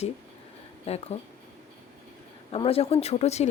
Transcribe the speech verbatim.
দেখো আমরা যখন ছোট ছিলাম